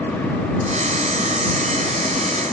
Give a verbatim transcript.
(no speech)